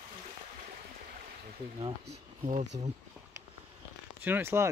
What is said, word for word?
Look nice, loads of them. Do you know what it's like?